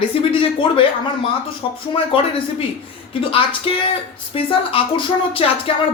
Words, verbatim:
রেসিপিটি যে করবে আমার মা তো সবসময় করে রেসিপি, কিন্তু আজকে স্পেশাল আকর্ষণ হচ্ছে আজকে আমার